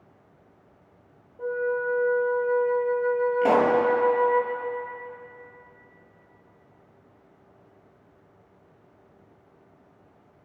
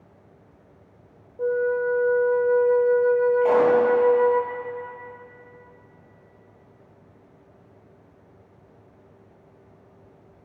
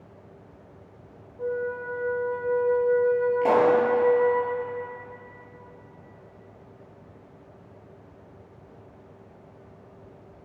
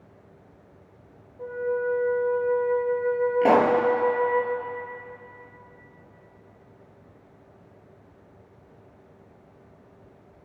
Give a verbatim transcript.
(no speech)